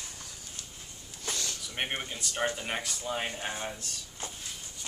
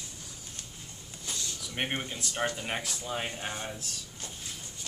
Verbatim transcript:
So maybe we can start the next line as